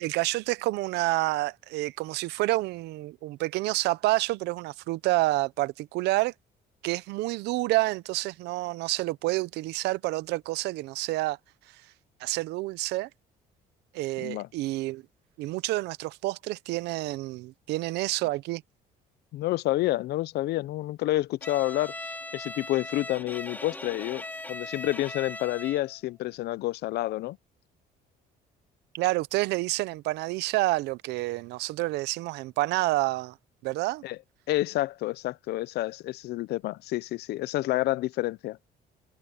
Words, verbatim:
el cayote es como una, eh, como si fuera un, un pequeño zapallo, pero es una fruta particular que es muy dura, entonces no, no se lo puede utilizar para otra cosa que no sea hacer dulce. eh, Va. y, y muchos de nuestros postres tienen, tienen eso aquí. No lo sabía, no lo sabía, nu- nunca lo había escuchado hablar ese tipo de fruta ni, ni postre. Yo, cuando siempre pienso en empanadillas, siempre es en algo salado, ¿no? Claro, ustedes le dicen empanadilla a lo que nosotros le decimos empanada, ¿verdad? Eh, exacto, exacto, esa es- ese es el tema. Sí, sí, sí, esa es la gran diferencia.